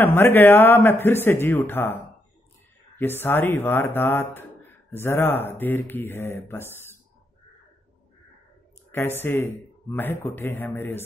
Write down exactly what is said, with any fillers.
मैं मर गया मैं फिर से जी उठा, ये सारी वारदात जरा देर की है बस। कैसे महक उठे हैं मेरे